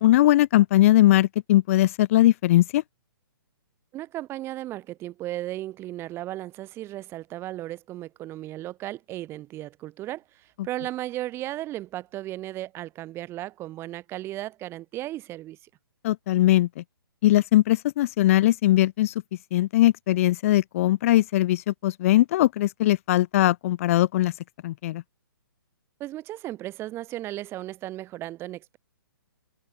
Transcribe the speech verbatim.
¿Una buena campaña de marketing puede hacer la diferencia? Una campaña de marketing puede inclinar la balanza si resalta valores como economía local e identidad cultural, pero Ok. la mayoría del impacto viene de al cambiarla con buena calidad, garantía y servicio. Totalmente. ¿Y las empresas nacionales invierten suficiente en experiencia de compra y servicio postventa o crees que le falta comparado con las extranjeras? Pues muchas empresas nacionales aún están mejorando en experiencia